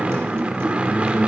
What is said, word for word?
(no speech)